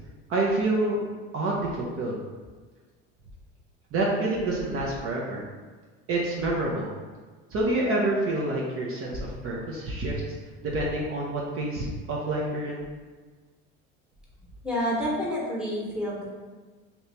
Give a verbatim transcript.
I feel oddly fulfilled. That feeling doesn't last forever. It's memorable. So, do you ever feel like your sense of purpose shifts depending on what phase of life you're in? Yeah, definitely feel